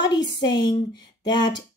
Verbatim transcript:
God is saying that